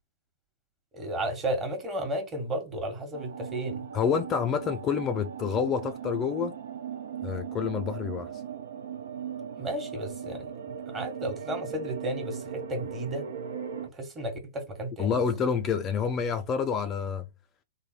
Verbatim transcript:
علشان اماكن واماكن برضو على حسب انت فين. هو انت عامة كل ما بتغوط اكتر جوه، آه، كل ما البحر بيبقى احسن. ماشي بس يعني عادي لو طلعنا صدر تاني بس حتة جديدة هتحس انك انت في مكان والله تاني قلت اصلا. لهم كده، يعني هم يعترضوا على